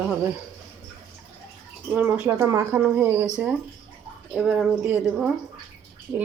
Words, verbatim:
হবে। আমার মশলাটা মাখানো হয়ে গেছে, এবার আমি দিয়ে দেব